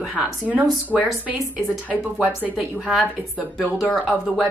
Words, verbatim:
you have. So you know Squarespace is a type of website that you have. It's the builder of the website.